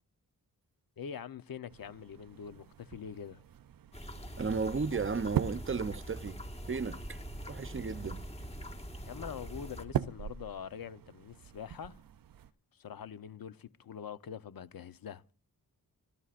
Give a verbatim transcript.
ايه يا عم، فينك يا عم؟ اليومين دول مختفي ليه كده؟ انا موجود يا عم، اهو انت اللي مختفي. فينك؟ وحشني جدا. يا عم انا موجود، انا لسه النهارده راجع من تمرين السباحه. بصراحه اليومين دول في بطوله بقى وكده فبجهز لها.